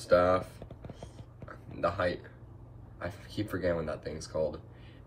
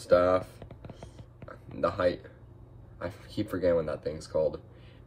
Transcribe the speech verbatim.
stuff. The height, I keep forgetting what that thing's called.